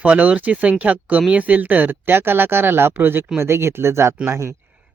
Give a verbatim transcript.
फॉलोअर्सची संख्या कमी असेल तर त्या कलाकाराला प्रोजेक्टमध्ये घेतलं जात नाही.